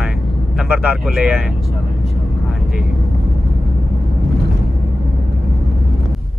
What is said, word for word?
नंबरदार को ले आए। हाँ जी।